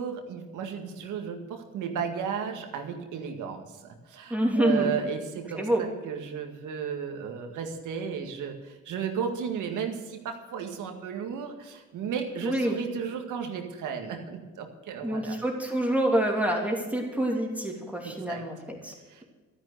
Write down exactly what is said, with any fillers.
il moi je dis toujours: «Je porte mes bagages avec élégance», heu et c'est comme C'est ça beau. que je veux, heu, rester et je je veux continuer, même si parfois ils sont un peu lourds, mais je Oui. souris toujours quand je les traîne, donc heu, Donc il voilà. faut toujours, heu, voilà, rester positif quoi finalement en Exact. fait.